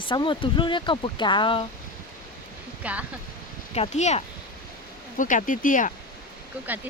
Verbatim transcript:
sao mà tụi lúc đấy có bột cá cá cá thia bột cá tia tia bột cá tia